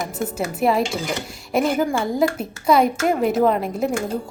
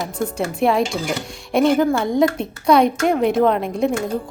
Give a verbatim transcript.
Consistency ആയിട്ടുണ്ട്. ഇനി ഇത് നല്ല തിക്കായിട്ട് വരുവാണെങ്കിൽ നിങ്ങൾക്ക്